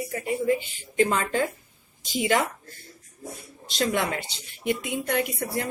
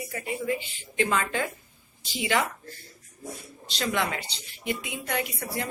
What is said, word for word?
कटे हुए टमाटर, खीरा, शिमला मिर्च, ये तीन तरह की सब्जियां